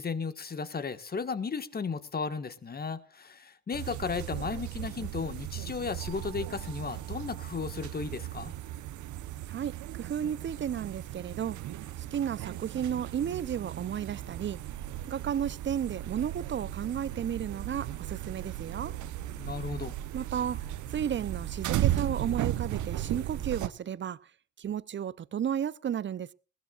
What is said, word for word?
自然に映し出され、それが見る人にも伝わるんですね。名画から得た前向きなヒントを日常や仕事で活かすにはどんな工夫をするといいですか？はい、工夫についてなんですけれど、好きな作品のイメージを思い出したり、画家の視点で物事を考えてみるのがおすすめですよ。なるほど。また、睡蓮の静けさを思い浮かべて深呼吸をすれば、気持ちを整えやすくなるんです。